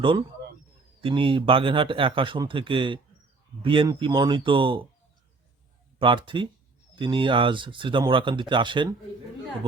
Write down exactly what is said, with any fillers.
মণ্ডল তিনি বাগেরহাট এক আসন থেকে বিএনপি মনোনীত প্রার্থী। তিনি আজ শ্রীদাম ওরাকান্দিতে আসেন।